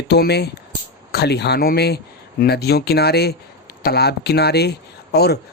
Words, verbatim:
खेतों में, खलिहानों में, नदियों किनारे, तालाब किनारे और